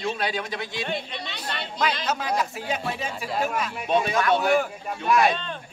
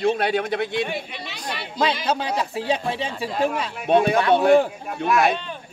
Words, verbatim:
ยุงไหนเดี๋ยวมันจะไปกินไม่ถ้ามาจากสี่แยกไฟแดงถึงตึ้งอ่ะบอกเลยบอกเลยยุงไหน